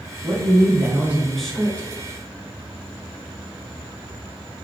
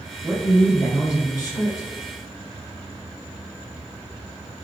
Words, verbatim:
What you need now is a new skirt.